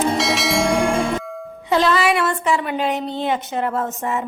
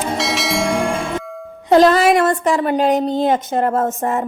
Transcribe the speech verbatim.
Hello hi नमस्कार मंडळी, मी अक्षरा भावसार.